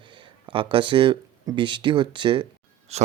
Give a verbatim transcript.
আকাশে বৃষ্টি হচ্ছে।